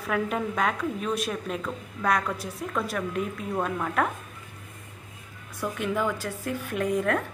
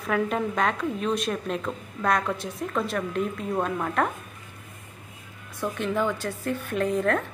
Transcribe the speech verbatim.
Front and back U shape neck, back వచ్చేసి కొంచెం deep you అనమాట. సో కింద వచ్చేసి ఫ్లేర్,